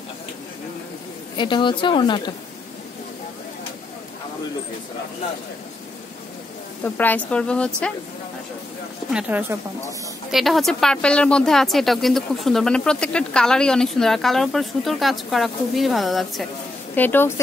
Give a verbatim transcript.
এটা হচ্ছে ওড়নাটা। তো প্রাইস পড়বে হচ্ছে আঠারোশো পঞ্চাশ। তো এটা হচ্ছে পার্পেলের মধ্যে আছে, এটাও কিন্তু খুব সুন্দর, মানে প্রত্যেকটা কালারই অনেক সুন্দর, আর কালার উপর সুতোর কাজ করা খুবই ভালো লাগছে। তো এটাও